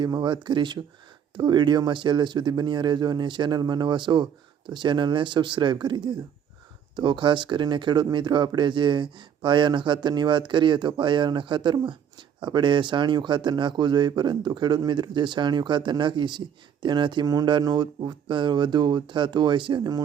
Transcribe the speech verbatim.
વિડીયોમાં વાત કરીશું। તો વિડીયોમાં છેલ્લે સુધી બન્યા રહેજો અને ચેનલમાં નવા છો તો ચેનલને સબસ્ક્રાઈબ કરી દેજો। તો ખાસ કરીને ખેડૂત મિત્રો, આપણે જે પાયાના ખાતરની વાત કરીએ તો પાયાના ખાતરમાં આપણે છાણિયું ખાતર નાખવું જોઈએ, પરંતુ ખેડૂત મિત્રો જે છાણિયું ખાતર નાખીએ છીએ તેનાથી મૂંડાનું વધુ થતું હોય છે અને